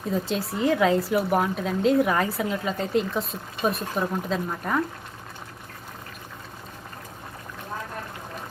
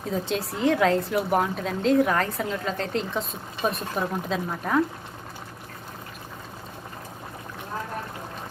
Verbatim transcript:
ఇది వచ్చేసి రైస్లో బాగుంటుందండి. రాగి సంగట్లోకి అయితే ఇంకా సూపర్ సూపర్గా ఉంటుంది అనమాట.